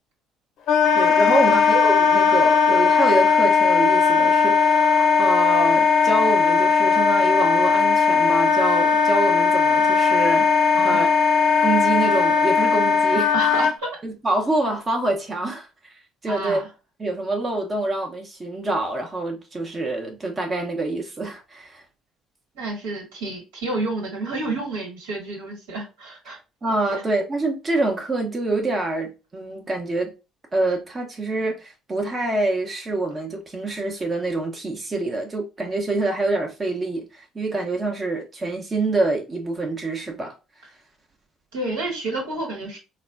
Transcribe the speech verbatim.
对，然后我们还有那个有还有一个课挺有意思的是，呃，教我们就是相当于网络安全吧，教教我们怎么就是呃攻击那种也不是攻击，就是保护吧，防火墙，就对，啊，有什么漏洞让我们寻找，然后就是就大概那个意思。那还是挺挺有用的，感觉很有用诶，你学这些东西。啊，对，但是这种课就有点儿，嗯，感觉，呃，它其实不太是我们就平时学的那种体系里的，就感觉学起来还有点儿费力，因为感觉像是全新的一部分知识吧。对，但是学了过后感觉是